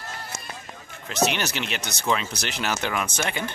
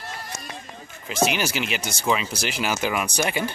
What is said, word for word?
Christina's going to get to scoring position out there on second.